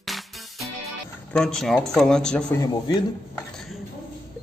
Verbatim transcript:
Prontinho, o alto-falante já foi removido.